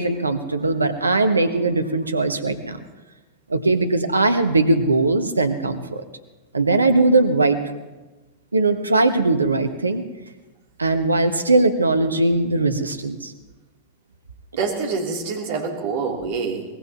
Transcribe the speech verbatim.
comfortable, but I'm making a different choice right now. Okay, because I have bigger goals than comfort. And then I do the right, you know, try to do the right thing, and while still acknowledging the resistance. Does the resistance ever go away?